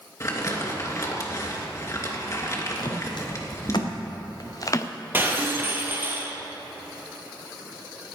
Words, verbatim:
(no speech)